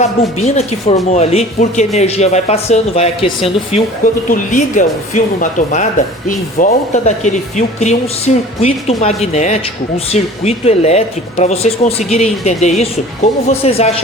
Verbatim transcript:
a bobina que formou ali, porque a energia vai passando, vai aquecendo o fio. Quando tu liga um fio numa tomada, em volta daquele fio cria um circuito magnético, um circuito elétrico. Para vocês conseguirem entender isso, como vocês acham